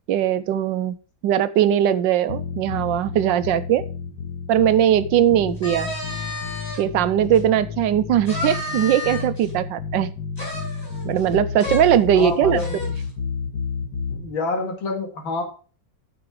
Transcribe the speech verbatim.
कि तुम जरा पीने लग गए हो यहाँ वहां जा जाके। पर मैंने यकीन नहीं किया कि सामने तो इतना अच्छा इंसान है, ये कैसा पीता खाता है। बट मतलब सच में लग गई है हाँ क्या लत मतलब तुम्हें? यार मतलब हाँ,